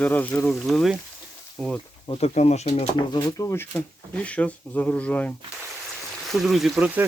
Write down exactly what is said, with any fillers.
Раз жирок злили. От. Ось така наша м'ясна заготовочка. І зараз загружаємо. Що, друзі, процес